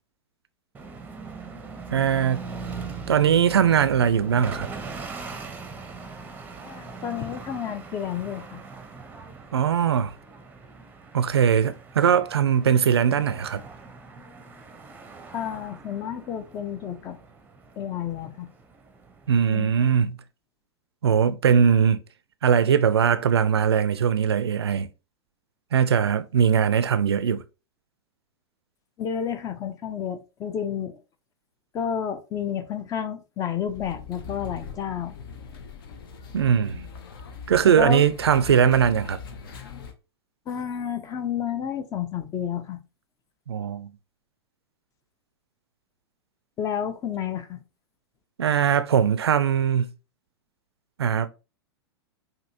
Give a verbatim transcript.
อ่าตอนนี้ทำงานอะไรอยู่บ้างเหรอครับตอนนี้ทำงานฟรีแลนซ์อยู่ค่ะอ๋อโอเคแล้วก็ทำเป็นฟรีแลนซ์ด้านไหนอะครับเอ่อส่วนมากจะเป็นเกี่ยวกับ เอ ไอ อะค่ะอืมโอ้เป็นอะไรที่แบบว่ากำลังมาแรงในช่วงนี้เลย เอ ไอ น่าจะมีงานให้ทำเยอะอยู่เยอะเลยค่ะค่อนข้างเยอะจริงๆก็มีค่อนข้างหลายรูปแบบแล้วก็หลายเจ้าอืมก็คือแล้วก็อันนี้ทำฟรีแลนซ์มานานยังครับอ่าทำมาได้สองสามปีแล้วค่ะอ๋อ แล้วคุณไนท์ล่ะคะอ่าผมทำอ่า